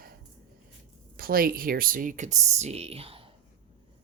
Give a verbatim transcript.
plate here so you could see.